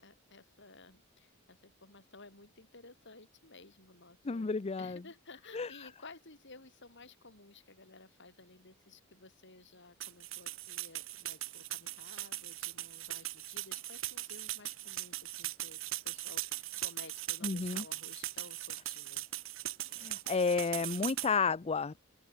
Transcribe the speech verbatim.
E essa essa informação é muito interessante mesmo, nossa. Obrigado. E quais os erros são mais comuns que a galera faz, além desses que você já comentou aqui, né, de colocar muita água, de não usar as medidas, quais são os erros mais comuns, assim, que o que o pessoal comete para não deixar Uhum. o arroz tão soltinho? Eh, muita água.